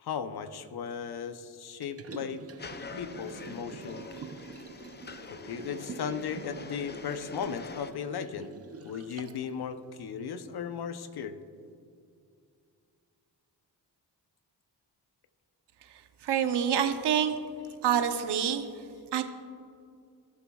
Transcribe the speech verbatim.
How much was shaped by people's emotion? If you could stand there at the first moment of a legend, would you be more curious or more scared? For me, I think honestly, I